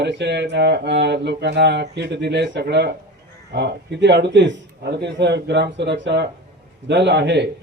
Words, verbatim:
बरेचसे लोकांना किट दिले. सगळं किती अडतीस अडतीस ग्राम सुरक्षा दल आहे.